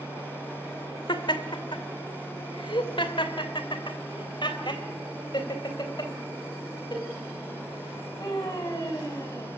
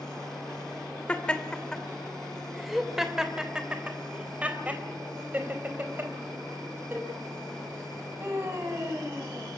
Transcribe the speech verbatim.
(no speech)